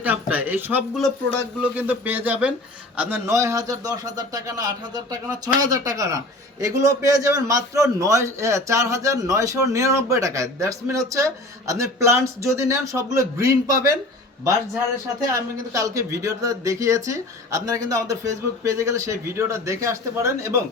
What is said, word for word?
সেটআপটা এই সবগুলো প্রোডাক্টগুলো কিন্তু পেয়ে যাবেন আপনার নয় হাজার দশ হাজার টাকা না আট হাজার টাকা না ছয় হাজার টাকা না, এগুলো পেয়ে যাবেন মাত্র নয় চার হাজার নয়শো নিরানব্বই টাকায়। দ্যাটস মিন হচ্ছে আপনি প্লান্টস যদি নেন সবগুলো গ্রিন পাবেন বাঁশঝাড়ের সাথে। আমি কিন্তু কালকে ভিডিওটা দেখিয়েছি, আপনারা কিন্তু আমাদের ফেসবুক পেজে গেলে সেই ভিডিওটা দেখে আসতে পারেন। এবং